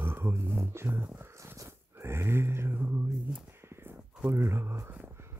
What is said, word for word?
혼자 외로이 홀로